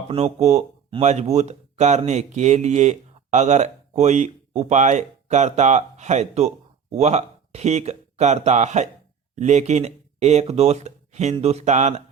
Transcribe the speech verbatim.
अपनों को मजबूत करने के लिए अगर कोई उपाय करता है तो वह ठीक करता है, लेकिन एक दोस्त हिंदुस्तान